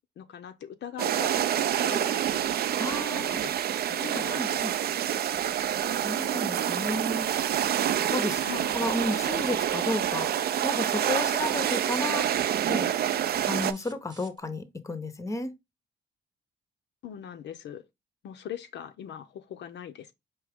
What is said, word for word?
のかなって疑われることがああ、そうなんですね。そうなんですね。そうですか。あ、うん、真実かどうか、まずそこを調べてから、反応するかどうかに行くんですね。そうなんです。もうそれしか今方法がないです。